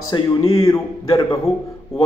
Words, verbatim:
سينير دربه